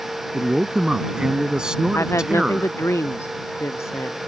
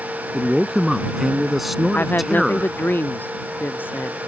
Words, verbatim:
It woke him up, and with a snort I've of had terror... nothing but dreams, Viv said.